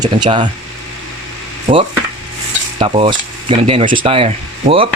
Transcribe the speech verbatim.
Check siya. Whoop. Tapos, ganun din versus tire. Whoop.